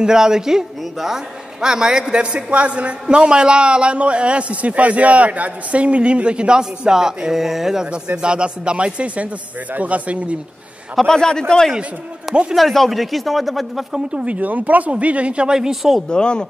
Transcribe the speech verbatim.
Cilindrada aqui? Não dá. Ah, mas é que deve ser quase, né? Não, mas lá, lá no S, se fazia é, é verdade, cem milímetros aqui, dá, dá, é, dá, dá, dá, dá mais de seiscentos verdade, se colocar cem milímetros. Rapaziada, então é isso. Vamos finalizar o vídeo aqui, senão vai, vai, vai ficar muito vídeo. No próximo vídeo a gente já vai vir soldando,